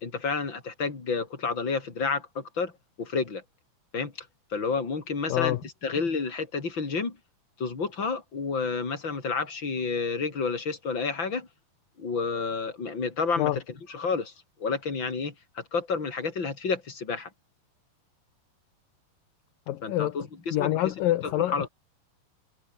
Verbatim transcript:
انت فعلا هتحتاج كتله عضليه في دراعك اكتر وفي رجلك، فاهم؟ فاللي هو ممكن مثلا اه تستغل الحته دي في الجيم تظبطها، ومثلا ما تلعبش رجل ولا شيست ولا اي حاجه، وطبعا ما اه تركنهمش خالص، ولكن يعني ايه هتكتر من الحاجات اللي هتفيدك في السباحه، طب فانت آه، هتظبط جسمك يعني بحيث عز- ان آه، انت تروح خلاص. على